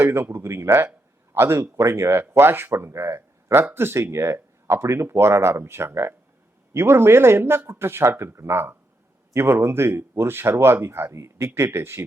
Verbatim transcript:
வீதம் கொடுக்குறீங்களே அது குறைங்க, குவாஷ் பண்ணுங்க, ரத்து செய்யுங்க அப்படின்னு போராட ஆரம்பிச்சாங்க. இவர் மேல என்ன குற்றச்சாட்டு இருக்குன்னா, இவர் வந்து ஒரு சர்வாதிகாரி, டிக்டேட்டர்ஷிப்